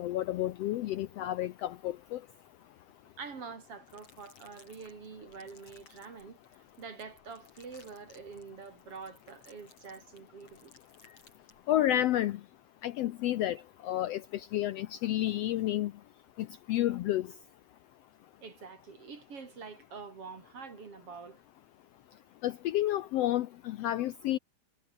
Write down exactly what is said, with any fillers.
What about you? Any favorite comfort foods? I'm a sucker for a really well made ramen. The depth of flavor in the broth is just incredible. Oh, ramen. I can see that, uh, especially on a chilly evening. It's pure bliss. Exactly. It feels like a warm hug in a bowl. Uh, speaking of warmth, have you seen